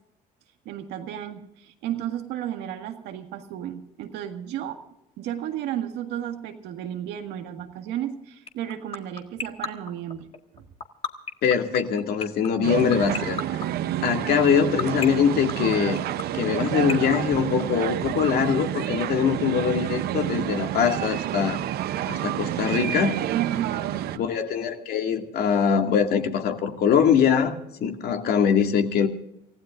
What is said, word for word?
de mitad de año. Entonces, por lo general, las tarifas suben. Entonces, yo, ya considerando estos dos aspectos del invierno y las vacaciones, les recomendaría que sea para noviembre. Perfecto, entonces en noviembre va a ser. Acá veo precisamente que, que me va a ser un viaje un poco, un poco largo, porque no tenemos un vuelo directo desde La Paz hasta, hasta Costa Rica. Voy a tener que ir a, voy a tener que pasar por Colombia. Acá me dice que